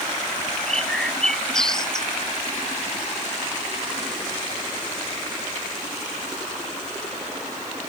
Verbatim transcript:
(no speech)